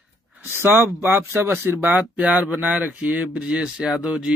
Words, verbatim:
सब आप सब आशीर्वाद प्यार बनाए रखिए। ब्रजेश यादव जी